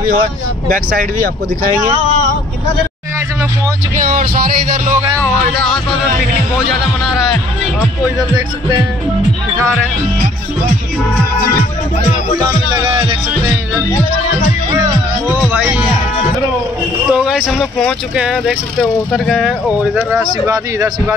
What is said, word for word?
Back side भी आपको दिखाएंगे। हम लोग पहुंच चुके हैं और सारे इधर लोग हैं और इधर आस पास में पिकनिक बहुत ज्यादा मना रहा है। आपको इधर देख सकते हैं, दिखा रहे हैं, दुकान भी लगा है, देख सकते हैं इधर। ओ भाई, तो गाइस हम लोग पहुंच चुके हैं, देख सकते हैं, उतर गए हैं और इधर रहा शिवगादी, इधर शिवगादी